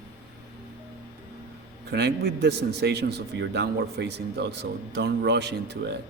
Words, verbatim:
Connect with the sensations of your downward facing dog, so don't rush into it.